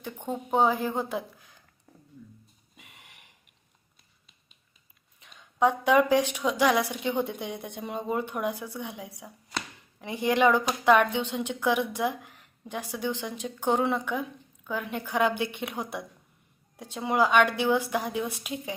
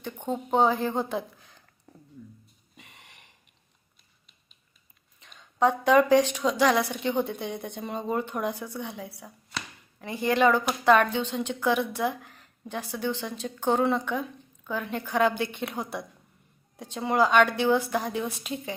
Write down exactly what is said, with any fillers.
ते खूप हे होतात. पातळ पेस्ट हो झाल्यासारखी होते त्याचे, त्याच्यामुळे गूळ थोडासाच घालायचा. आणि हे लाडू फक्त आठ दिवसांचे करत जा, जास्त दिवसांचे करू नका, कारण हे खराब देखील होतात. त्याच्यामुळं आठ दिवस दहा दिवस ठीक आहे.